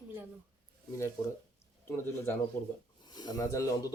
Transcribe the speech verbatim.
মিলানো মিলাই পড়া তোমরা যেগুলো জানো পড়বা আর না জানলে অন্তত